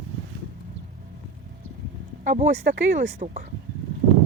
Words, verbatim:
Або ось такий листок.